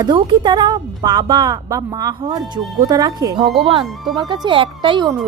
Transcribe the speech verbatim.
আদৌ কি তারা বাবা বা মা হওয়ার যোগ্যতা রাখে? ভগবান, তোমার কাছে একটাই অনুরোধ,